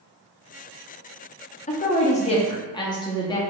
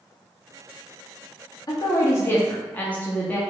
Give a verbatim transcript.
authorities differ as to the